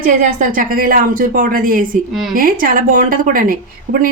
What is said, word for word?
చేసేస్తారు చక్కగా ఇలా ఆమ్చూర్ పౌడర్ అది వేసి చాలా బాగుంటది కూడా. ఇప్పుడు